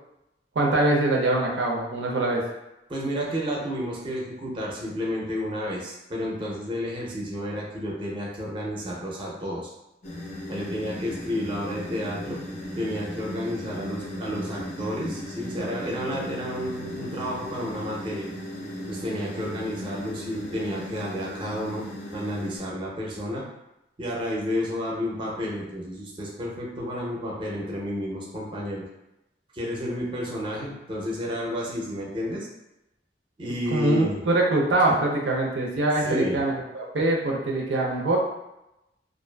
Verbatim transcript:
¿Cuántas veces la llevaron a cabo? Una sola vez. Pues mira que la tuvimos que ejecutar simplemente una vez, pero entonces el ejercicio era que yo tenía que organizarlos a todos. Él tenía que escribir la obra de teatro, tenía que organizar a los, a los actores, ¿sí? O sea, era, era, era un, un trabajo para una materia. Pues tenía que organizarlos y tenía que darle a cada uno, analizar la persona y a raíz de eso darle un papel. Entonces usted es perfecto para mi papel entre mis mismos compañeros. ¿Quiere ser mi personaje? Entonces era algo así, ¿sí me entiendes? Y... Como tú reclutabas prácticamente, decías, sí, este le queda mi papel porque le queda mejor.